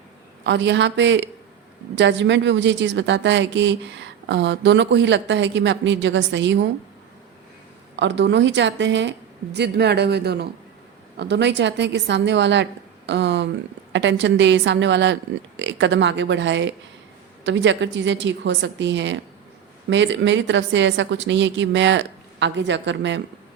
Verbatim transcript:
और यहाँ पे जजमेंट में मुझे ये चीज़ बताता है कि दोनों को ही लगता है कि मैं अपनी जगह सही हूँ, और दोनों ही चाहते हैं, जिद में अड़े हुए दोनों, और दोनों ही चाहते हैं कि सामने वाला अटेंशन दे, सामने वाला एक कदम आगे बढ़ाए, तभी जाकर चीज़ें ठीक हो सकती हैं। मेर, मेरी तरफ से ऐसा कुछ नहीं है कि मैं आगे जाकर मैं